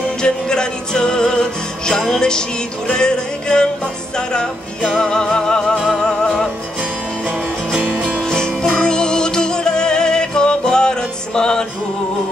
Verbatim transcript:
în graniță, jale și durere că în Basarabia. Brutule, coboară-ți malul.